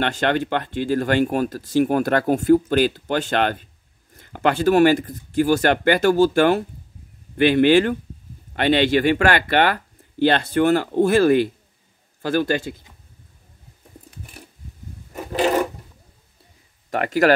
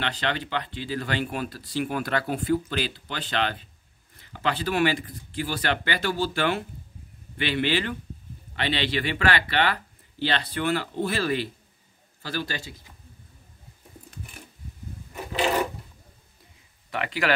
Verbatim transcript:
Na chave de partida ele vai encont- se encontrar com fio preto, pós-chave. A partir do momento que você aperta o botão vermelho, a energia vem para cá e aciona o relé. Vou fazer um teste aqui. Tá, aqui galera.